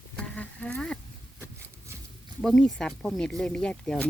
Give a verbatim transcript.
บ่มีสับพ่อเม็ดเลยไม่ยากเตียว